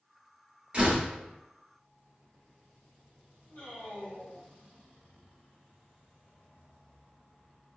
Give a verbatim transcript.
No.